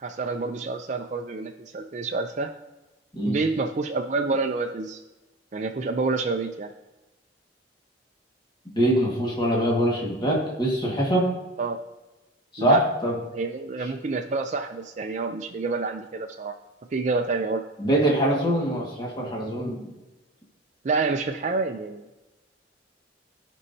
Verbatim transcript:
هسألك برضه سؤال سهل خالص بما إنك سألتني سؤال سهل. مم. بيت ما فيهوش أبواب ولا نوافذ، يعني ما فيهوش أبواب ولا شبابيك يعني. بيت ما فيهوش ولا باب ولا شباك، بيت السلحفة. اه لا صح؟ طب هي هي ممكن تبقى صح، بس يعني هو مش الإجابة اللي عندي كده بصراحة، في إجابة تانية أقول. بيت الحلزون، ما هو السلحفة الحلزون. لا هي مش في الحيوان يعني.